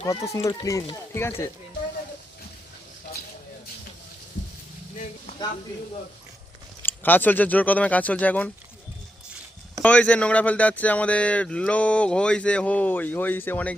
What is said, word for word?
কত সুন্দর ক্লিন, ঠিক আছে। কাজ চলছে, জোর কদমে কাজ চলছে এখন। হয়েছে নোংরা ফেলতে যাচ্ছে আমাদের লোক, হয়েছে হই হয়েছে অনেক